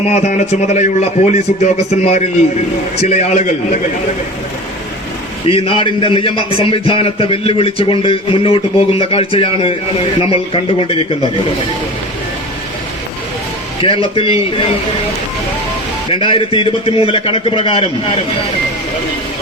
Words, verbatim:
സമാധാന ചുമതലയുള്ള പോലീസ് ഉദ്യോഗസ്ഥന്മാരിൽ ചില ആളുകൾ ഈ നാടിന്റെ നിയമ സംവിധാനത്തെ വെല്ലുവിളിച്ചുകൊണ്ട് മുന്നോട്ട് പോകുന്ന കാഴ്ചയാണ് നമ്മൾ കണ്ടുകൊണ്ടിരിക്കുന്നത്. കേരളത്തിൽ രണ്ടായിരത്തി ഇരുപത്തിമൂന്നിലെ കണക്ക് പ്രകാരം